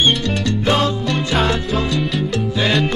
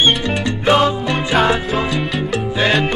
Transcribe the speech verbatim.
Los muchachos de